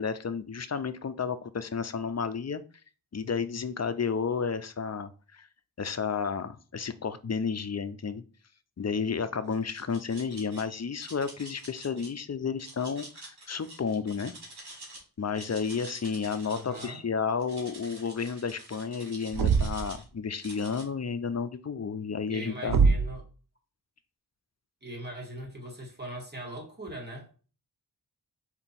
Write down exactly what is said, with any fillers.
elétrica justamente quando estava acontecendo essa anomalia, e daí desencadeou essa, essa, esse corte de energia, entende? Daí acabamos ficando sem energia, mas isso é o que os especialistas eles estão supondo, né? Mas aí, assim, a nota oficial, o governo da Espanha ele ainda está investigando e ainda não divulgou. E aí E a eu gente tá... imagino, e eu imagino que vocês foram assim a loucura, né?